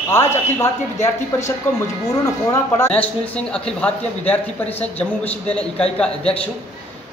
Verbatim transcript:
आज अखिल भारतीय विद्यार्थी परिषद को मजबूरन होना पड़ा। मैं सुनील सिंह अखिल भारतीय विद्यार्थी परिषद जम्मू विश्वविद्यालय इकाई का अध्यक्ष हूँ।